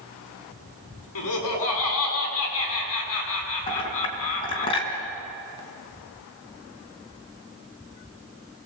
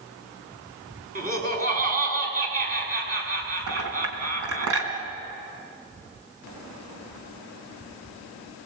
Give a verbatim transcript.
(no speech)